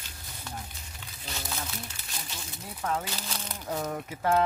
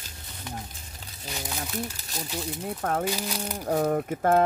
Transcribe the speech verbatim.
Nah, e, nanti untuk ini paling e, kita